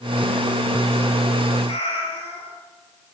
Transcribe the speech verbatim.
(no speech)